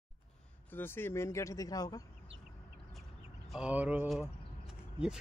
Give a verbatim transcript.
तो दोस्तों ये मेन गेट दिख रहा होगा और ये